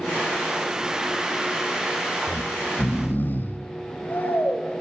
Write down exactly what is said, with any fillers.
(no speech)